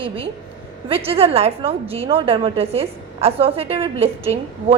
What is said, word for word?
T B, which is a lifelong genodermatosis associated with blistering,